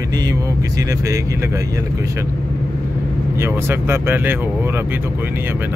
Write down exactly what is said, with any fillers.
नहीं, वो किसी ने फेक ही लगाई है लोकेशन। ये हो सकता है पहले हो और अभी तो कोई नहीं हमें